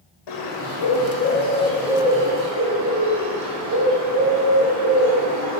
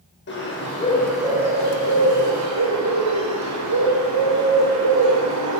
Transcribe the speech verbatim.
(no speech)